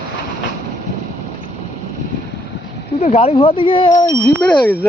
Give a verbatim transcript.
তুই তো গাড়ি ঘোরা দিকে জিম বেড়ে হয়ে গেছে।